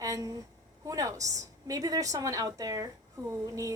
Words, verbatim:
And who knows? Maybe there's someone out there who needs